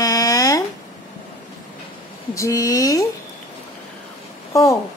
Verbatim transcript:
N G O